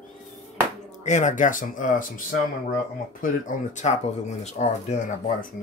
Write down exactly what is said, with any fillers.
And I got some uh, some salmon rub. I'm gonna put it on the top of it when it's all done. I bought it from